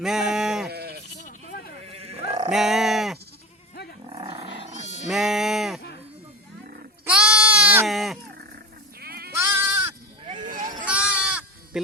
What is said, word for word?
Meh. Meh. Meh. Meh.